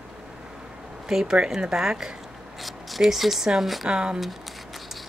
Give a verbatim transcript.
paper in the back. This is some um,